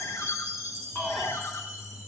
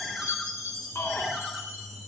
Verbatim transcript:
(no speech)